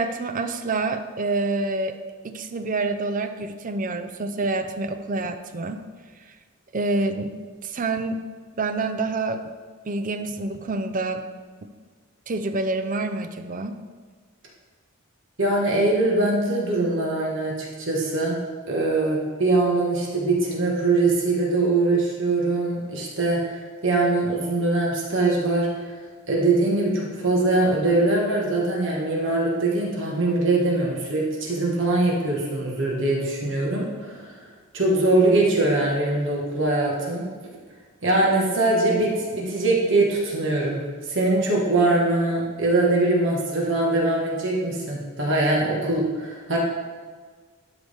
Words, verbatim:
Hayatımı asla e, ikisini bir arada olarak yürütemiyorum. Sosyal hayatımı ve okul hayatımı. E, sen benden daha bilge misin bu konuda? Tecrübelerin var mı acaba? Yani Eylül bende durumlar aynı açıkçası. Ee, bir yandan işte bitirme projesiyle de uğraşıyorum. İşte bir yandan uzun dönem staj var. E, dediğim gibi çok fazla yani ödevler var zaten yani mimarlıktaki tahmin bile edemiyorum. Sürekli çizim falan yapıyorsunuzdur diye düşünüyorum. Çok zorlu geçiyor yani benim de okul hayatım. Yani sadece bit, bitecek diye tutunuyorum. Senin çok var mı? Ya da ne bileyim master'a falan devam edecek misin? Daha yani okul